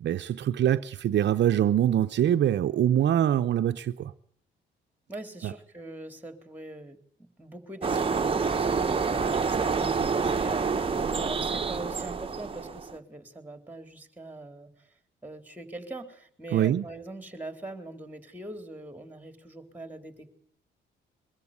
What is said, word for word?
beh, ce truc-là qui fait des ravages dans le monde entier, beh, au moins on l'a battu, quoi. Ouais, c'est sûr Ouais. que ça pourrait, heu, beaucoup aider sur le long terme. Après ça peut enfin, c'est pas aussi important parce que ça fait ça va pas jusqu'à, heu heu, tuer quelqu'un. Mais, heu, Oui. par exemple, chez la femme, l'endométriose, heu, on n'arrive toujours pas à la détec